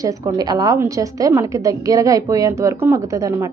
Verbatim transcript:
చేసుకోండి. అలా ఉంచేస్తే మనకి దగ్గరగా అయిపోయేంత వరకు మగ్గుతుంది అనమాట.